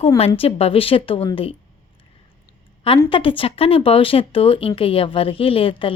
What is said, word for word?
నీకు మంచి భవిష్యత్తు ఉంది. అంతటి చక్కని భవిష్యత్తు ఇంక ఎవ్వరికీ లేదు తల్లి.